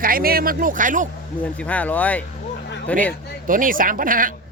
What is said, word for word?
ขายแม่มักลูกขายลูกหมื่นสิบห้าร้อยตัวนี้ตัวนี้สามพันห้า